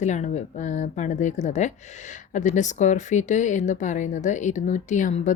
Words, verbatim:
ത്തിലാണ് പണിതേക്കുന്നത്. അതിൻ്റെ square feet എന്ന് പറയുന്നത് ഇരുന്നൂറ്റി അമ്പത്